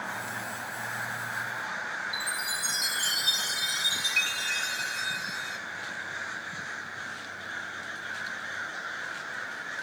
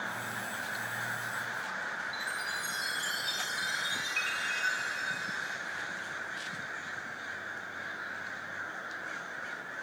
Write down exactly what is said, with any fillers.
(no speech)